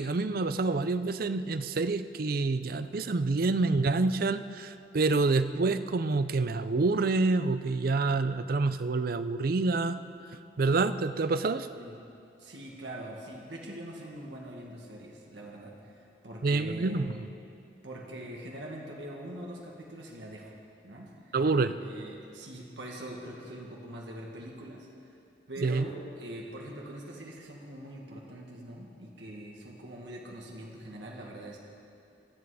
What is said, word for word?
A mí me ha pasado varias veces en, en series que ya empiezan bien, me enganchan, pero después como que me aburre o que ya la trama se vuelve aburrida, ¿verdad? ¿Te, te ha pasado eso? Sí, claro, sí. De hecho, yo no soy muy bueno viendo series, la verdad. Eh, bueno, Porque, porque generalmente veo uno o dos capítulos y la dejo, ¿no? te aburre. Eh, sí, por eso creo que soy un poco más de ver películas. Sí. Pero, eh, por ejemplo, con estas series que son como muy importantes, ¿no? Y que son como muy de conocimiento general, la verdad es